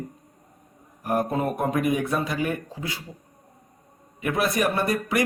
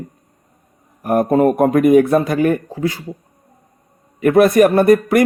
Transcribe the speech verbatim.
কোনো competitive exam থাকলে খুবই শুভ। এরপর আসি আপনাদের প্রি